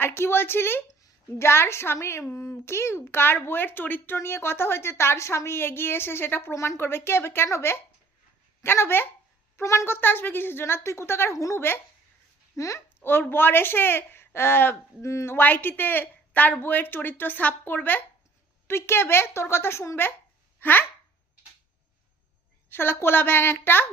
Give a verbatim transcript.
আর কি বলছিলি? যার স্বামী কি কার বউয়ের চরিত্র নিয়ে কথা হয়েছে তার স্বামী এগিয়ে এসে সেটা প্রমাণ করবে। কে বে? কেন বে? কেন বে প্রমাণ করতে আসবে কিসের জন্য? তুই কোথাকার হুনুবে? হুম ওর বর এসে ওয়াইটিতে তার বউয়ের চরিত্র সাফ করবে, তুই কে বে তোর কথা শুনবে? হ্যাঁ শালা কোলা ব্যাং একটা।